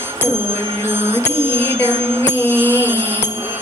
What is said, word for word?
തൊഴുതിടമേ